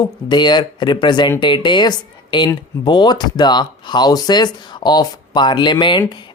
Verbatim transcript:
their representatives in both the houses of parliament